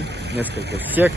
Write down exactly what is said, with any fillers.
несколько сект.